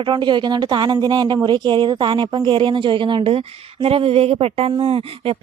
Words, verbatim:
കേട്ടോണ്ട് ചോദിക്കുന്നുണ്ട്, താൻ എന്തിനാ എൻ്റെ മുറി കയറിയത്, താൻ എപ്പം കയറിയെന്ന് ചോദിക്കുന്നുണ്ട്. അന്നേരം വിവേക് പെട്ടെന്ന്